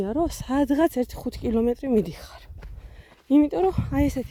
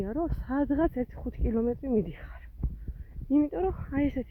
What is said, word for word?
რომ სადღაც ერთი ხუთი კილომეტრი მიდიხარ. იმიტომ რომ აი ესეთი